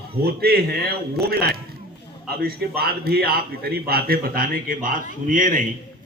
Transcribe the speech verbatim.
होते हैं वो मिलाए। अब इसके बाद भी आप इतनी बातें बताने के बाद सुनिए नहीं,